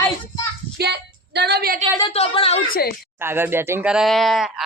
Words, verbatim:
બે દડો બેટિંગ તો પણ આઉટ છે. સાગર બેટિંગ કરે.